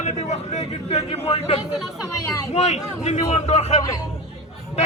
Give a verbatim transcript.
bi wax léegi léegi mooy dëgg mooy ñu ni woon doo xewle